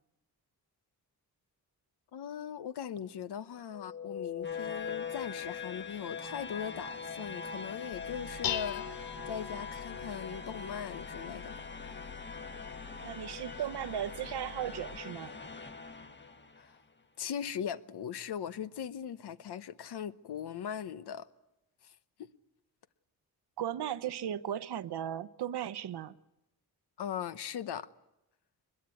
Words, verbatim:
嗯，我感觉的话，我明天暂时还没有太多的打算，可能也就是在家看看动漫之类的吧。啊，你是动漫的资深爱好者是吗？其实也不是，我是最近才开始看国漫的。国漫就是国产的动漫是吗？嗯，是的。